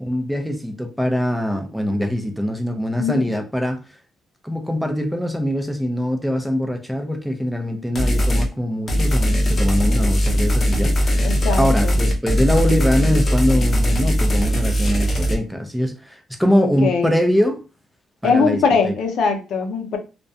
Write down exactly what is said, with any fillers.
un viajecito para, bueno, un viajecito no, sino como una salida para como compartir con los amigos, así no te vas a emborrachar porque generalmente nadie toma como mucho, solamente se toman una o dos cervezas y ya. Ahora, Exacto. después de la bolirrana es cuando uno dice, no, pues vamos a hacer una discoteca, así es, es como un Ok. previo Es para la un pre, discoteca. exacto, es un pre.